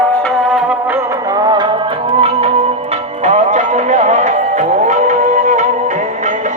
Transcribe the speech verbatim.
(no speech)